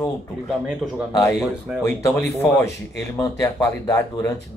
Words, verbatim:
solto. Livramento ou julgamento. Aí, depois, né, ou então ele foge, ele mantém a qualidade durante